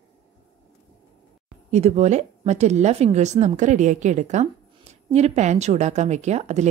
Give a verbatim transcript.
ഇതുപോലെ മറ്റെല്ലാ ഫിംഗേഴ്സും നമുക്ക് റെഡിയാക്കി എടുക്കാം. ഇനി ഒരു പാൻ ചൂടാക്കാൻ വെക്കുക. അതിലേക്ക്